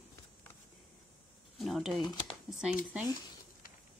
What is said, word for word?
And I'll do the same thing.